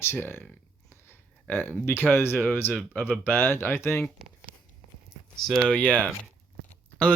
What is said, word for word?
uh, because it was a, of a bet, I think. So yeah.